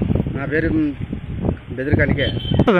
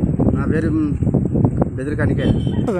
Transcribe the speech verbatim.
నా పేరు బెదిరికానికే.